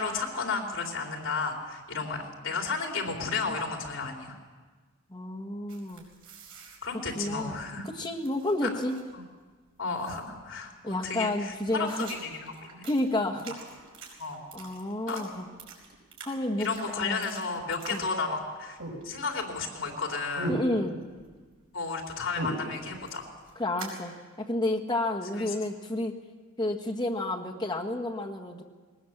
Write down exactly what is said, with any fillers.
찾거나 그러지 않는다 이런 거야. 내가 사는 게 뭐 불행하고 이런 건 전혀 아니야. 어... 그럼 됐지 뭐. 그치 뭐 그럼 됐지. 어. 약간 주제가 그러니까. 어. 어. 이런 거 관련해서 몇 개 더 나 생각해보고 싶은 거 있거든. 응, 응. 뭐 우리 또 다음에 만나면 얘기해보자. 그래 알았어. 야 근데 일단 우리 오늘 둘이 그 주제만 몇 개 나눈 것만으로도